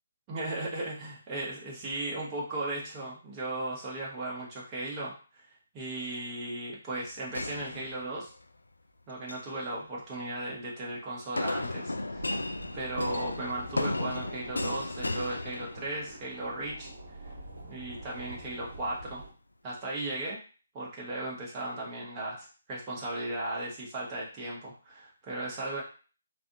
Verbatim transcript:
Eh, sí, un poco, de hecho, yo solía jugar mucho Halo y pues empecé en el Halo dos, lo que no tuve la oportunidad de, de tener consola antes, pero me mantuve jugando Halo dos, eh, luego el Halo tres, Halo Reach y también Halo cuatro. Hasta ahí llegué, porque luego empezaron también las responsabilidades y falta de tiempo, pero es algo